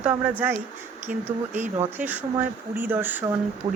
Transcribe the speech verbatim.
তো আমরা যাই, কিন্তু এই রথের সময় পুরী দর্শন পুরী